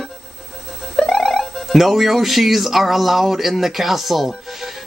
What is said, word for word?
No Yoshis are allowed in the castle!